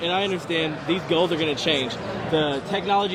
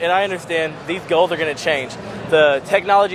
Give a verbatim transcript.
And I understand these goals are going to change. The technology